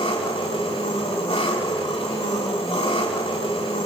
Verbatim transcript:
(no speech)